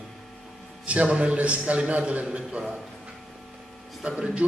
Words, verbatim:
Siamo nelle scalinate del rettorato. Sta per giù